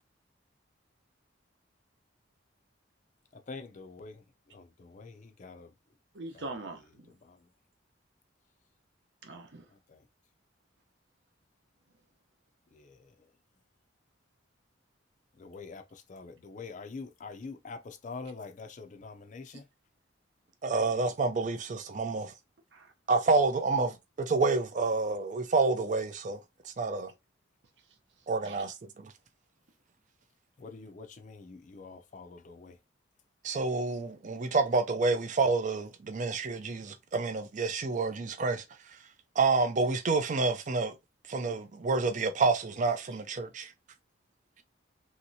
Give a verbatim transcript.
I think the way, no, the way he got a. What you talking about? The bottom. Oh. I think. Yeah. The way apostolic. The way are you? Are you apostolic? Like that's your denomination? Uh, that's my belief system. I'm a. I follow. The, I'm a. It's a way of. Uh, we follow the way, so it's not a organized system. What do you? What you mean? You you all follow the way? So when we talk about the way, we follow the, the ministry of Jesus. I mean, of Yeshua or Jesus Christ. Um, but we steal it from the from the from the words of the apostles, not from the church.